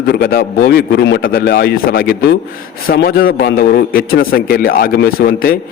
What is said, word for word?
ದುರ್ಗದ ಬೋವಿ ಗುರುಮಠದಲ್ಲಿ ಆಯೋಜಿಸಲಾಗಿದ್ದು ಸಮಾಜದ ಬಾಂಧವರು ಹೆಚ್ಚಿನ ಸಂಖ್ಯೆಯಲ್ಲಿ ಆಗಮಿಸುವಂತೆ